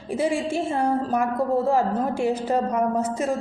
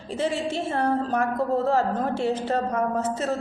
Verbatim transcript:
ಇದೇ ರೀತಿ ಮಾಡ್ಕೋಬೋದು. ಅದನ್ನೂ ಟೇಸ್ಟ್ ಭಾಳ ಮಸ್ತ್ ಇರುತ್ತೆ.